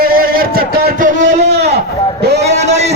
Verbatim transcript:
चक्कर चलू